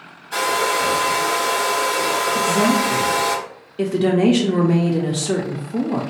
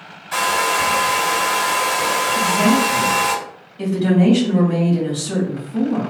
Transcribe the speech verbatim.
Exactly. If the donation were made in a certain form,